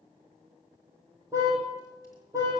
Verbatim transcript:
(no speech)